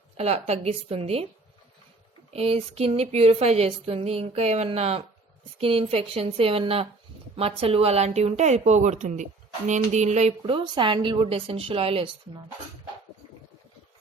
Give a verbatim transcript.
అలా తగ్గిస్తుంది, ఈ స్కిన్ని ప్యూరిఫై చేస్తుంది. ఇంకా ఏమన్నా స్కిన్ ఇన్ఫెక్షన్స్, ఏమన్నా మచ్చలు అలాంటివి ఉంటే అది పోగొడుతుంది. నేను దీనిలో ఇప్పుడు శాండిల్వుడ్ ఎసెన్షియల్ ఆయిల్ వేస్తున్నాను.